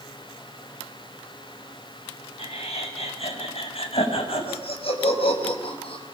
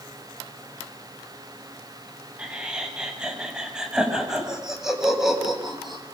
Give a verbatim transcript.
(no speech)